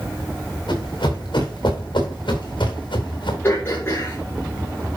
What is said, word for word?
(no speech)